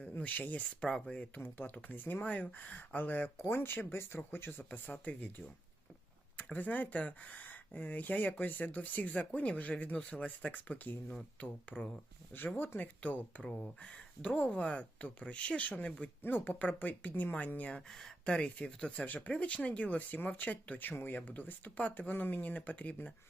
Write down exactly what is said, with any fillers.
ну, ще є справи, тому платок не знімаю, але конче швидко хочу записати відео. Ви знаєте, я якось до всіх законів вже відносилась так спокійно, то про животних, то про дрова, то про ще що-небудь. Ну, про піднімання тарифів, то це вже привичне діло, всі мовчать, то чому я буду виступати, воно мені не потрібно.